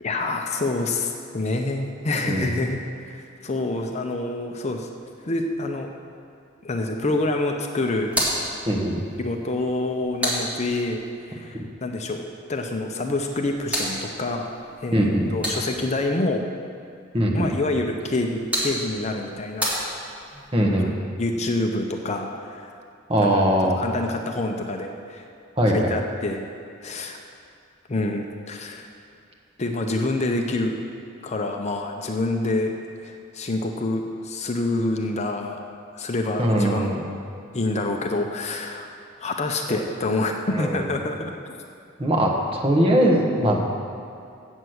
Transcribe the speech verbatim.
いやー、そうっすね。うん。そう、あの、そうっす。で、あの、なんですね、プログラムを作るうん。仕事なので、なんでしょう。ただそのサブスクリプションとか、えーっと、うん。書籍代も、うん。うまあ、いわん。ゆる経費、経費になるみたいな、うん。うなんでしょう。ん。YouTube とか、ああの、ちょっと簡単に買った本とかであ、はい書いてあっはいはい。て、うん。で、まあ自分でできるから、まあ自分で申告するんだ、すればう一番ん。いいんだろうけど、果たしてって思う。うん。まあ、とりあえず、まあ、